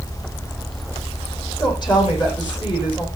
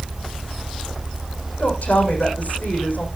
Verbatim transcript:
Don't tell me that the seed is on.